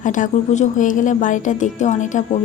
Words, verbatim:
আর ঠাকুর পুজো হয়ে গেলে বাড়িটা দেখতে অনেকটা